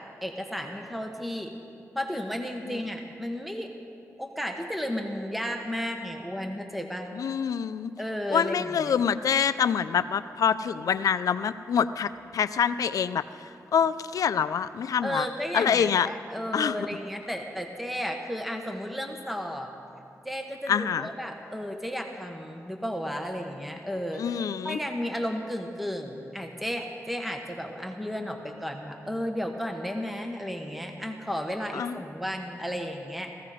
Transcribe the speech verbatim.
เอกสารให้เข้าที่พอถึงมันจริงๆอ่ะมันไม่โอกาสที่จะลืมมันยากมากไงอ้วนเข้าใจป่ะอืมเอออ้วนไม่ลืมอ่ะเจ๊แต่เหมือนแบบว่าพอถึงวันนั้นเราไม่หมดแพชชั่นไปเองแบบโอ้ขี้เกียจแล้วอะไม่เออทำละก็อย่างอะไรเงี้ยเงี้ยเอออะไรเงี้ยแต่แต่เจ๊อะคืออ่ะสมมุติเรื่องสอบเจ๊ก็จะดูอ่าฮะว่าแบบเออเจ๊อยากทำหรือเปล่าวะอะไรอย่างเงี้ยเอออืถ้ายังมมีอารมณ์กึ่งกึ่งอ่ะเจ๊เจ๊อาจจะแบบอ่ะเลื่อนออกไปก่อนแบบเออเดี๋ยวก่อนได้ไหมอะไรอย่างเงี้ยอ่ะขอเวลาอีกสองวันอะไรอย่างเงี้ย